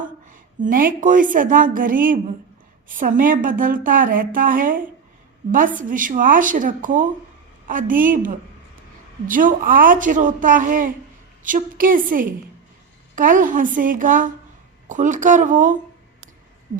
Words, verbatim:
न कोई सदा गरीब, समय बदलता रहता है, बस विश्वास रखो अदीब। जो आज रोता है चुपके से, कल हंसेगा खुलकर वो।